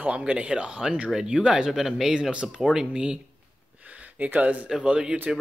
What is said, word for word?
I'm gonna hit a hundred. You guys have been amazing of supporting me, because if other YouTubers